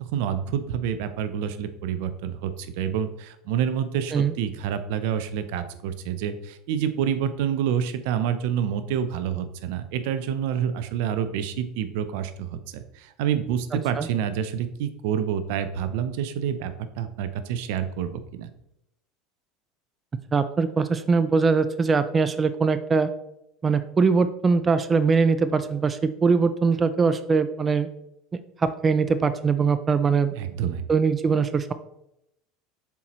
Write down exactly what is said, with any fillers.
তখন অদ্ভুতভাবে ব্যাপারগুলো আসলে পরিবর্তন হচ্ছিল এবং মনের মধ্যে হুম, সত্যিই খারাপ লাগাও আসলে কাজ করছে যে, এই যে পরিবর্তনগুলো সেটা আমার জন্য মোটেও ভালো হচ্ছে না। এটার জন্য আর আসলে আরো বেশি তীব্র কষ্ট হচ্ছে। আমি বুঝতে আচ্ছা। পারছি না যে আসলে কি করব? তাই ভাবলাম যে আসলে এই ব্যাপারটা আপনার কাছে শেয়ার করব কিনা? আচ্ছা, আপনার কথা শুনে বোঝা যাচ্ছে যে আপনি আসলে কোন একটা মানে পরিবর্তনটা আসলে মেনে নিতে পারছেন বা সেই পরিবর্তনটাকেও আসলে মানে নি খাপ খাইয়ে নিতে পারছেন এবং আপনার মানে একদম, একদম। দৈনিক জীবনে আসলে সম